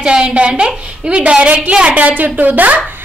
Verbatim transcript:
ఏంటంటే ఇవి directly attached to the